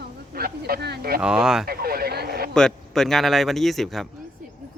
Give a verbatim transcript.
อ๋อเปิดเปิดงานอะไรวันที่ยี่สิบครับ